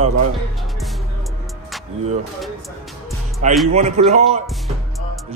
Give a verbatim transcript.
Yeah. Hey, you want to put it hard?